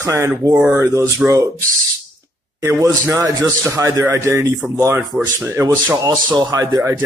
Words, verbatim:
clan wore those robes, it was not just to hide their identity from law enforcement. It was to also hide their identity